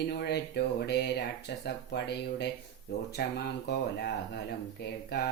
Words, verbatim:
നുഴറ്റോടെ രാക്ഷസപ്പടയുടെ രൂക്ഷമാം കോലാഹലം കേൾക്കാം.